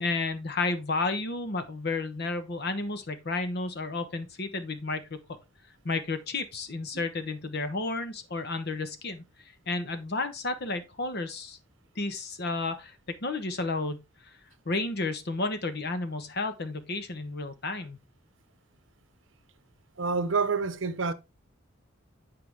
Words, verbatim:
And high value, ma- vulnerable animals like rhinos are often fitted with micro microchips inserted into their horns or under the skin. And advanced satellite collars, these uh, technologies allow rangers to monitor the animal's health and location in real time. Uh, governments can pass